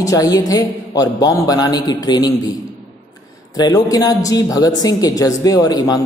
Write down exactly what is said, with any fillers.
चाहिए थे और बॉम्ब बनाने की ट्रेनिंग भी। त्रैलोक्यनाथ जी भगत सिंह के जज्बे और ईमानदारी